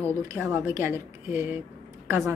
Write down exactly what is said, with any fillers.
olur ki, əlavə gəlir e, qazanc